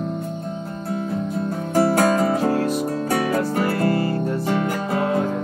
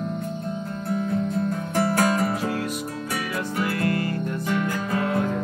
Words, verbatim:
Descobrir as lendas e memórias.